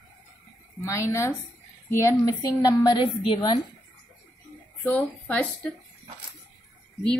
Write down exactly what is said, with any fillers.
minus here missing number is given, so first we